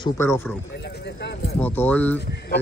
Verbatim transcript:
Super Off-Road. Motor